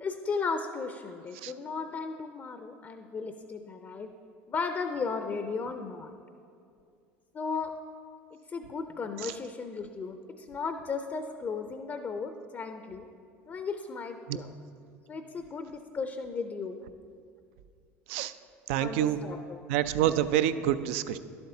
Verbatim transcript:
still ask questions they could not and tomorrow and will still arrive whether we are ready or not. So it's a good conversation with you. It's not just as closing the door gently, knowing it might be out. So it's a good discussion with you Thank on this you. topic. That was a very good discussion.